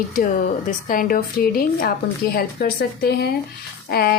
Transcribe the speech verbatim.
This kind of reading आप उनकी help कर सकते हैं। एंड